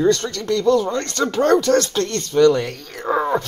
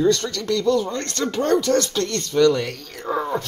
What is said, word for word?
Restricting people's rights to protest peacefully.